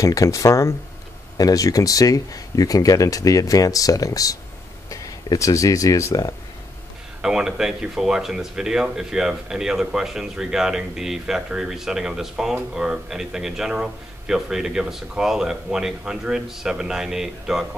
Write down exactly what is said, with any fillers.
can confirm, and as you can see, you can get into the advanced settings. It's as easy as that. I want to thank you for watching this video. If you have any other questions regarding the factory resetting of this phone or anything in general, feel free to give us a call at one eight hundred, seven nine eight, D O C